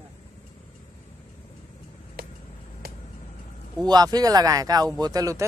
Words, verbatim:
वो आप ही के लगाए का वो बोतल उतल